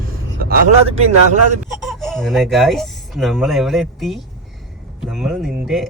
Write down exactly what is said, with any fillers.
ആഹ്ലാദിപ്പിൻ ആഹ്ലാദിപ്പിൻ. അങ്ങനെ ഗായ്സ് നമ്മൾ എവിടെ എത്തി? നമ്മൾ നിന്റെ